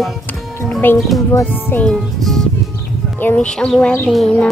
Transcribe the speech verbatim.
Tudo bem com vocês? Eu me chamo Helena.